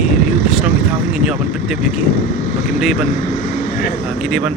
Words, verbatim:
review kisnong ithau hingin yo ban pete beki bakim dei ban kide ban